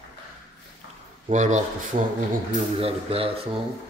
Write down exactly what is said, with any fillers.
Right off the front room here we got a bathroom.